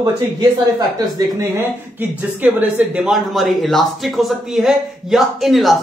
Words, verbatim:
तो बच्चे ये सारे फैक्टर्स देखने हैं कि जिसके वजह से डिमांड हमारी इलास्टिक हो सकती है या इनइलास्टिक।